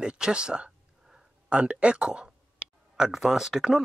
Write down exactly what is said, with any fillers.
the chaser and echo advanced technology.